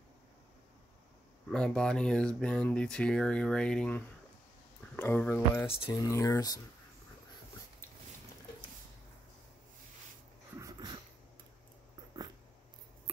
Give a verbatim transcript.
My body has been deteriorating over the last ten years.